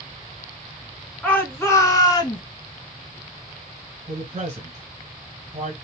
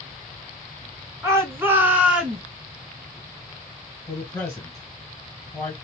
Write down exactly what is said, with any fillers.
Advan! For the present. All right.